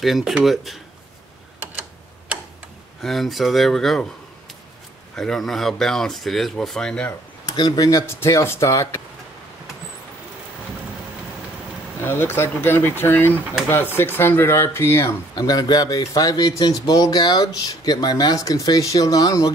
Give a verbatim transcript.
into it. And so there we go. I don't know how balanced it is. We'll find out. I'm going to bring up the tailstock. Now it looks like we're going to be turning at about six hundred R P M. I'm going to grab a five eighths inch bowl gouge, get my mask and face shield on, and we'll